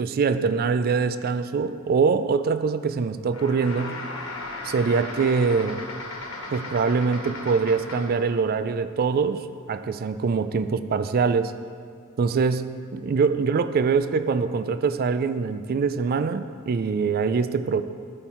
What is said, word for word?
pues sí, alternar el día de descanso. O otra cosa que se me está ocurriendo sería que pues probablemente podrías cambiar el horario de todos a que sean como tiempos parciales. Entonces, yo, yo lo que veo es que cuando contratas a alguien en fin de semana y hay este pro-